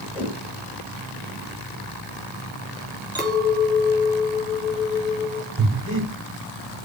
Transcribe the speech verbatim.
(no speech)